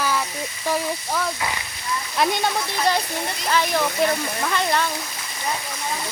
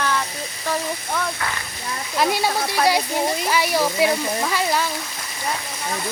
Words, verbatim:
Uh, two years old. Anhin na mo din guys, nindot ayo, pero mahal lang.